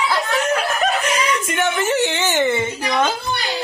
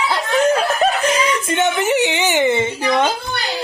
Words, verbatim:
Sinabi niyo eh. Di ba?